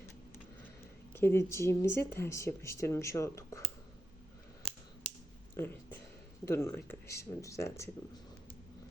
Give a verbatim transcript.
kediciğimizi ters yapıştırmış olduk. Evet. Durun arkadaşlar, düzeltelim.